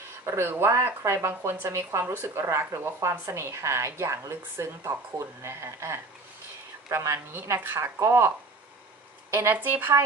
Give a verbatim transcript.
หรือว่าใครบางคนจะมีความรู้สึกรักหรือว่าความเสน่หาอย่างลึกซึ้งต่อคุณนะฮะอ่ะประมาณนี้นะคะก็ energy ไพ่